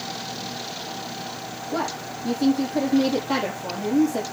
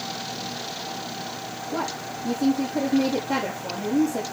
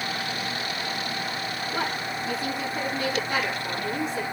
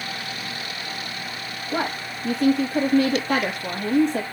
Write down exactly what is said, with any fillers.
What? You think you could have made it better for him? Said